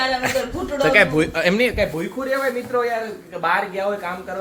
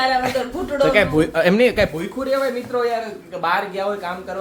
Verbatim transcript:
તો કઈ એમની કઈ ભૂખું રેવાય મિત્રો યાર, બહાર ગયા હોય કામ કરવા